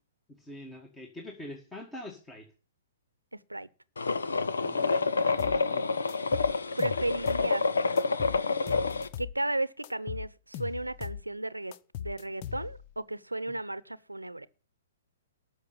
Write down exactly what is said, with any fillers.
Sí, no, ok. ¿Qué prefieres, Fanta o Sprite? Sprite. Ok. ¿Preferirías que cada vez que camines suene una canción de, regga- de reggaetón o que suene una marcha fúnebre?